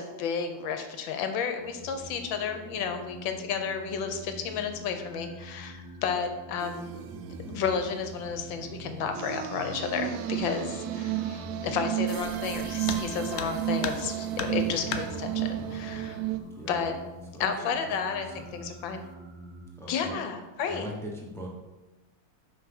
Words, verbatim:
big rift between and we're we still see each other, you know, we get together. He lives fifteen minutes away from me, but um, religion is one of those things we cannot bring up around each other because if I say the wrong thing or he says the wrong thing, it's it just creates tension. But outside of that, I think things are fine. Okay. Yeah, I right. like that you brought